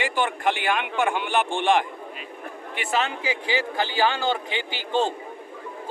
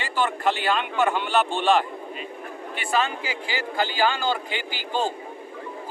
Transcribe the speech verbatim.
खेत और खलिहान पर हमला बोला है। किसान के खेत खलिहान और खेती को